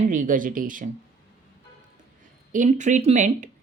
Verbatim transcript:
regurgitation. In treatment,